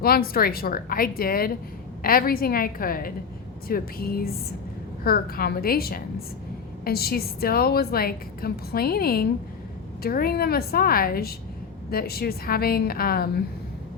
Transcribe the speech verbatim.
long story short, I did everything I could to appease her accommodations. And she still was like complaining during the massage that she was having um,